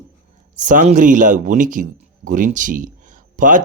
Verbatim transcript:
సాంగ్రీలా ఉనికి గురించి